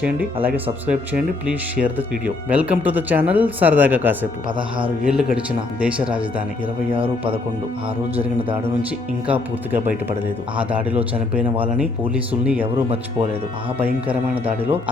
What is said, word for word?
చేయండి, అలాగే సబ్స్క్రైబ్ చేయండి. Please share the video. Welcome to the channel సరదాగా కాసేపు. పదహారు ఏళ్లు గడిచిన దేశ రాజధాని ఇరవై ఆరు పదకొండు ఆ రోజు జరిగిన దాడి నుంచి ఇంకా పూర్తిగా బయటపడలేదు. ఆ దాడిలో చనిపోయిన వాళ్ళని, పోలీసుల్ని ఎవరూ మర్చిపోలేదు. ఆ భయంకరమైన దాడిలో